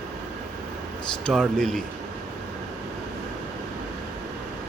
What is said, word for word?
Star lily.